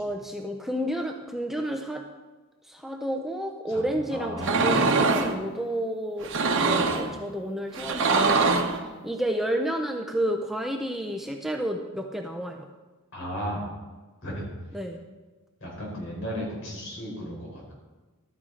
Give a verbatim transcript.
어, 지금 금귤을, 금귤을 사, 사도고 오렌지랑 다른 무도 저도 오늘 처음 봤는데 이게 열면은 그 과일이 실제로 몇 개 나와요. 아, 그래. 네. 약간 그 옛날에 옥수수 그런 거 같아.